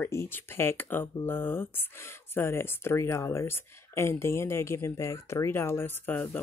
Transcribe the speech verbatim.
for each pack of lugs, so that's three dollars. And then they're giving back three dollars for the